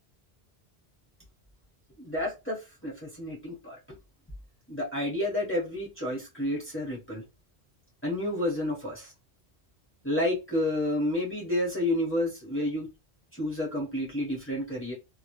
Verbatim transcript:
That's the f- fascinating part. The idea that every choice creates a ripple, a new version of us. Like uh, maybe there's a universe where you choose a completely different career